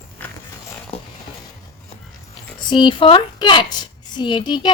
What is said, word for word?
C for cat. C A T cat.